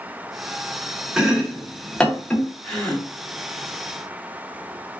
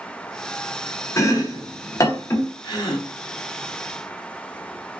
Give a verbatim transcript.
(no speech)